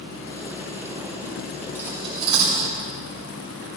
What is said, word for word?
(no speech)